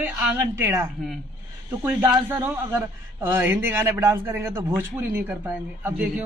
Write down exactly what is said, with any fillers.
आंगन टेढ़ा, तो कोई डांसर हो अगर हिंदी गाने पे डांस करेंगे तो भोजपुरी नहीं कर पाएंगे। अब देखिए